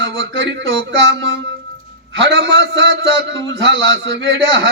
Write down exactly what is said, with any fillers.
व करीतो काम, हाडमासाचा तू झालास वेड्या